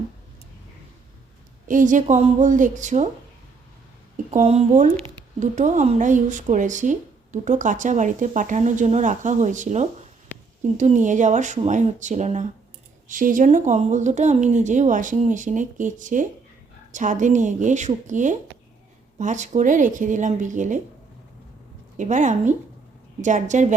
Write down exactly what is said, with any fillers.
এই যে কম্বল দেখছো, এই কম্বল দুটো আমরা ইউজ করেছি, দুটো কাঁচা বাড়িতে পাঠানোর জন্য রাখা হয়েছিল, কিন্তু নিয়ে যাওয়ার সময় হচ্ছিল না, সেই জন্য কম্বল দুটো আমি নিজেই ওয়াশিং মেশিনে কেচে ছাদে নিয়ে গিয়ে শুকিয়ে ভাঁজ করে রেখে দিলাম বিকেলে। এবার আমি যার যার